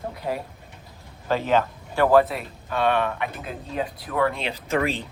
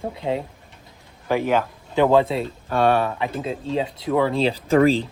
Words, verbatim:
Okay. But yeah, there was a, uh, I think an E F two or an E F three